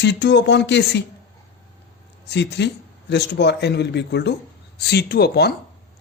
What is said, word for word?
C two upon K C. C three raised to power n will be equal to C two upon